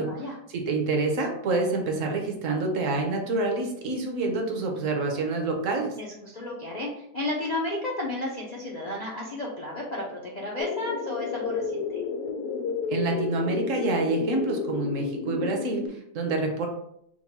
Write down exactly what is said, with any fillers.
Ya. Si te interesa, puedes empezar registrándote a iNaturalist y subiendo tus observaciones locales. Es justo lo que haré. En Latinoamérica también la ciencia ciudadana ha sido clave para proteger abejas o es algo reciente. En Latinoamérica ya hay ejemplos como en México y Brasil, donde reportan